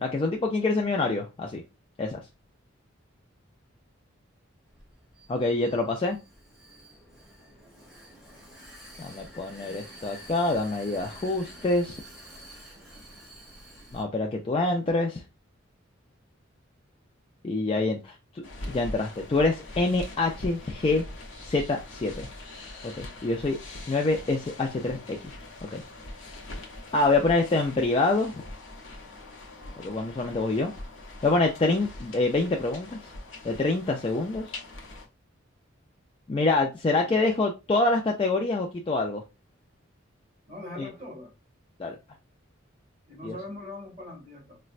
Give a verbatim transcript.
Las que son tipo ¿Quién quiere ser millonario? Así, esas. Ok, ya te lo pasé. Dame poner esto acá, dame ahí ajustes. Vamos a esperar que tú entres. Y ya, ya entraste. Tú eres N H G Z siete. Ok, y yo soy nueve S H tres X. Ok. Ah, voy a poner este en privado. Porque cuando solamente voy yo. Voy a poner treinta, eh, veinte preguntas de treinta segundos. Mira, ¿será que dejo todas las categorías o quito algo? No, déjala todas. Dale. Y no sabemos, lo vamos para adelante.